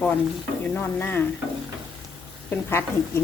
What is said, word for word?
ก่อนอยู่นอนหน้าเป็นพัดให้กิน